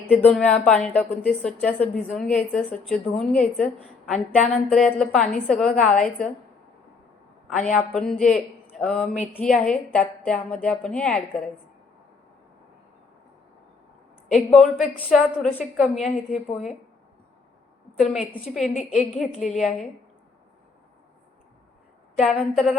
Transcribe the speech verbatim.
ते दोन वेळा पाणी टाकून ते स्वच्छ असं भिजवून घ्यायचं, स्वच्छ धुवून घ्यायचं आणि त्यानंतर यातलं पाणी सगळं गाळायचं आणि आपण जे मेथी आहे त्यात त्यामध्ये आपण हे ॲड करायचं. एक बाउलपेक्षा थोडेसे कमी आहेत हे पोहे. तर मेथीची पेंडी एक घेतलेली आहे. त्यानंतर